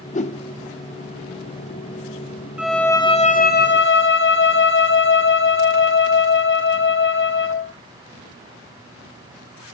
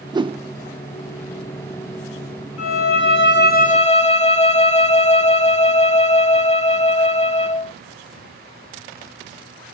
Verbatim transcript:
(no speech)